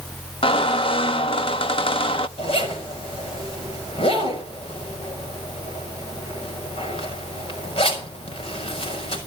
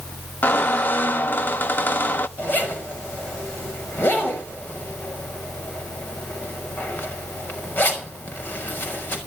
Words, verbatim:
(no speech)